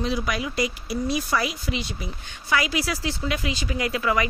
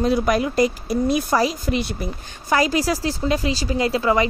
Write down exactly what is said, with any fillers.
తొమ్మిది రూపాయలు. Take any five free shipping. Five pieces తీసుకుంటే ఫ్రీ షిప్పింగ్ అయితే ప్రొవైడ్